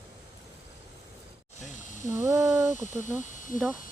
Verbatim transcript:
Nó của tôi nó đó